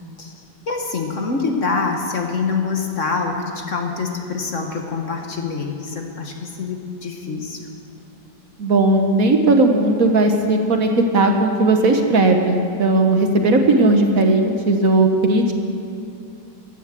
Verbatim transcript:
E assim, como lidar se alguém não gostar ou criticar um texto pessoal que eu compartilhei? Isso eu acho que vai ser difícil. Bom, nem todo mundo vai se conectar com o que você escreve, então receber opiniões diferentes ou críticas